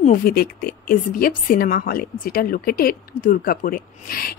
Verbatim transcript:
Movie দেখতে SBF cinema হলে, যেটা লোকেটেড দুর্গাপুরে।